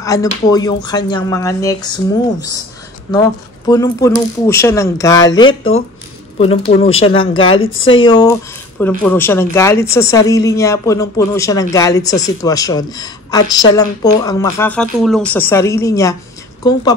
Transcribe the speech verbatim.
ano po yung kanyang mga next moves, no? Punong-puno po siya ng galit, oh. Punong-puno siya ng galit sa iyo, punong-puno siya ng galit sa sarili niya, punong-puno siya ng galit sa sitwasyon. At siya lang po ang makakatulong sa sarili niya kung